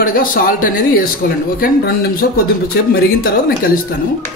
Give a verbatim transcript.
Salt అనేది వేసుకోవాలండి. Okay, రెండు నిమిషాలు కొద్దిసేపు మరిగిన తర్వాత నేను కలుస్తాను.